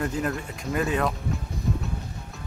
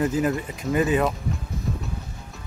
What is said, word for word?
مدينة بأكملها